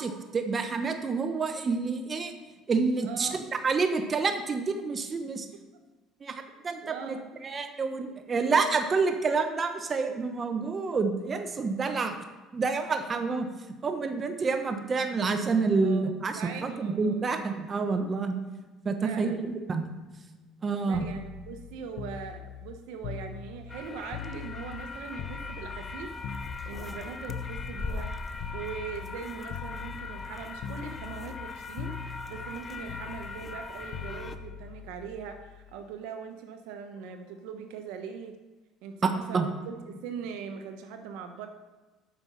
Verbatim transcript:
تبقى حماته هو اللي ايه اللي تشد عليه بالكلام، تديله مش مش يا حبيبتي انت ابن التاني وال- لا، كل الكلام ده مش هيبقى موجود. ينسوا الدلع ده ياما الحمام. ام البنت ياما بتعمل عشان ال... عشان خاطر ايوه بنتها. اه والله، فتخيلي فعلا. بقى. لا اه يعني بصي هو بصي هو يعني ايه حلو عقلي ان هو مثلا يحس بالاحاسيس اللي البنات بتحس بيها، وازاي إن مثلا ممكن الحما مش كل الحمامات وحشين، بس ممكن الحما ازاي بقى في اي جواز تتنك عليها او تقول لها وانت مثلا بتطلبي كذا ليه؟ انت اه مثلا اه وصلتي لسن ما كانش حد معبر